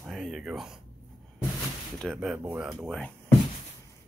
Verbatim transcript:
There you go. Get that bad boy out of the way.